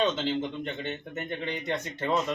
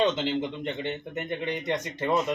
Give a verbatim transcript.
होता नेमकं तुमच्याकडे? तर त्यांच्याकडे ऐतिहासिक ठेवा होता